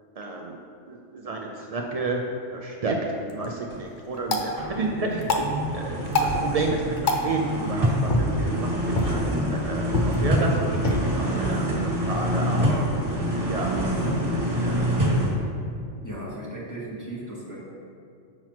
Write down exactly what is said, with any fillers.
ähm, seine Zwecke versteckt, weiß ich nicht. Oder hätte ich, hätte ich äh, das Problem ist nicht verstehen, überhaupt, was ich mache. Ja, das ist eine Frage, aber ja. Ja, also ich denke definitiv, dass wir